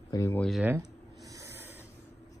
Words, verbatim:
그리고 이제